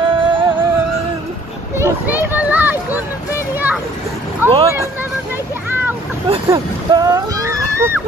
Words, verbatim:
Just leave a like on the video. What? Or we'll never make it out.